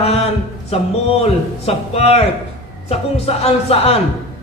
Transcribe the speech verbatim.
sa mall, sa park, sa kung saan saan.